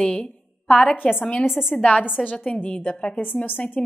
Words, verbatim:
para que essa minha necessidade seja atendida, para que esse meu sentimento